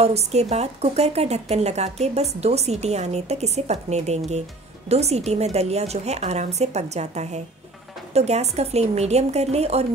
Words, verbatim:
और उसके बाद कुकर का ढक्कन लगा के बस दो सीटी आने तक इसे पकने देंगे। दो सीटी में दलिया जो है आराम से पक जाता है। तो गैस का फ्लेम मीडियम कर ले और